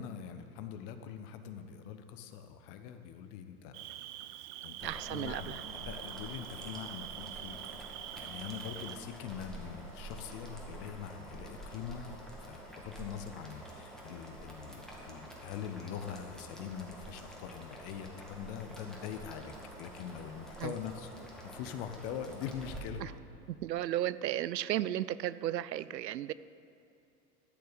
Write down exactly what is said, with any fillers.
أنا يعني الحمد لله كل ما حد ما بيقرا لي قصة أو حاجة بيقول لي أنت أنت أحسن في من اللي قبلها. معنى لأ بيقول لي أنت في معنى في في يعني أنا برضه باسيك إن إن الشخص يعرف يلاقي معنى يلاقي قيمة بغض النظر عن ال ال ال هل اللغة سليمة ما فيهاش أخطاء إملائية الكلام ده ده ده يتعالج، لكن لو إمم. المحتوى نفسه ما فيهوش محتوى دي المشكلة. اللي هو اللي هو أنت أنا مش فاهم اللي أنت كاتبه ده حاجة، يعني ده